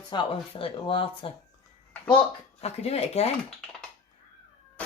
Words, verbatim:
Top one, fill it with water. Look, I could do it again.